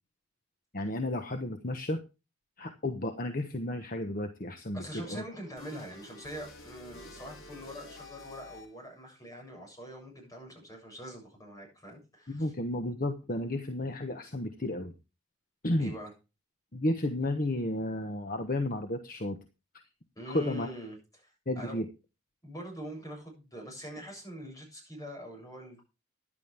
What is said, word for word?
يعني انا لو حابب اتمشى، اوبا انا جاي في دماغي حاجه دلوقتي احسن اصل بكتير شمسية اه. ممكن تعملها، يعني شمسية آه، صباح الفل، ورق شجر، ورق او ورق نخل يعني، وعصاية، وممكن تعمل شمسية، فمش لازم تاخدها معاك، فاهم؟ ممكن، ما بالظبط انا جاي في دماغي حاجه احسن بكتير قوي. ايه بقى؟ جه في دماغي آه، عربيه من عربيات الشواطئ، خدها معاك، امم هي انا الجزيره. برضه ممكن اخد، بس يعني حاسس ان الجيت سكي ده او اللي هو